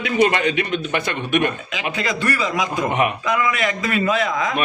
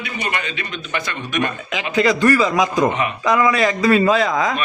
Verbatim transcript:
ডিম বাচ্চা দেবে এক থেকে দুইবার মাত্র, তার মানে একদমই নয়া।